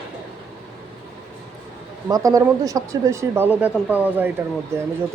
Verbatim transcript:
মাতামের মধ্যে সবচেয়ে বেশি ভালো বেতন পাওয়া যায় এটার মধ্যে। আমি যত